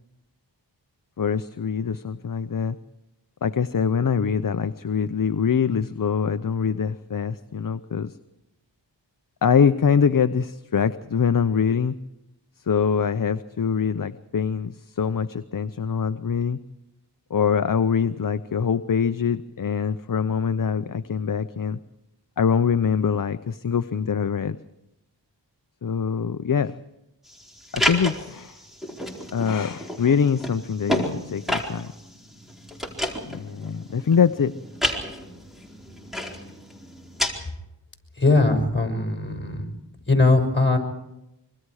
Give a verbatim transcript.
for us to read or something like that. Like I said, when I read, I like to read li- really slow. I don't read that fast, you know, because I kind of get distracted when I'm reading. So I have to read like paying so much attention on what I'm reading. Or I'll read like a whole page and for a moment I, I came back and I won't remember like a single thing that I read. So yeah, I think it's uh, reading is something that you should take your time. And I think that's it. Yeah, um, you know, uh,